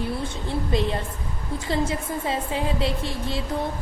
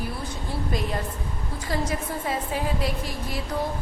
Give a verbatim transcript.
Used in pairs. कुछ conjunctions ऐसे हैं, देखिए ये तो